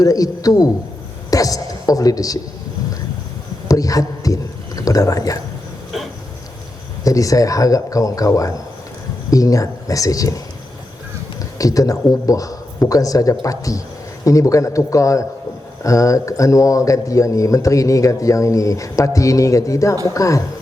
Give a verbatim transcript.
Itu test of leadership, prihatin kepada rakyat. Jadi saya harap kawan-kawan ingat mesej ini. Kita nak ubah, bukan saja parti. Ini bukan nak tukar uh, Anwar ganti yang ni, menteri ni ganti yang ini, parti ini ganti, tak, bukan.